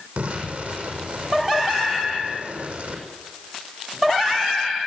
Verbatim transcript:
(no speech)